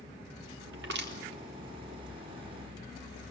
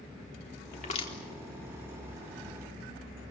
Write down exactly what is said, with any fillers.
(no speech)